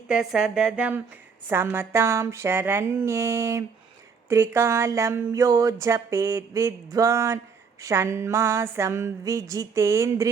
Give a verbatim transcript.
सददं समतां शरण्ये त्रिकालं यो जपेद् विद्वान् षण्मासं विजितेन्द्रियः